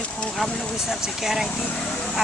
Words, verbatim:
कौन हम लोग इस सबसे कह रहे थे